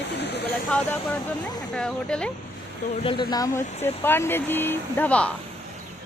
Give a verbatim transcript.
দুপুরবেলা খাওয়া দাওয়া করার জন্য একটা হোটেলে। তো হোটেলটার নাম হচ্ছে পান্ডেজি ধাবা।